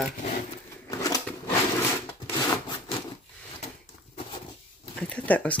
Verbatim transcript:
I thought that was